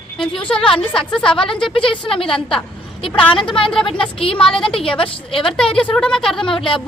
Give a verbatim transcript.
మేము ఫ్యూచర్లో అన్ని సక్సెస్ అవ్వాలని చెప్పి చేస్తున్నాం ఇదంతా. ఇప్పుడు ఆనంద్ మహేంద్ర పెట్టిన స్కీమా లేదంటే ఎవరు ఎవరు తయారు చేస్తారు కూడా మాకు అర్థం అవ్వట్లేదు.